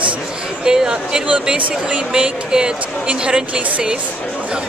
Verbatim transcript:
It, uh, it will basically make it inherently safe.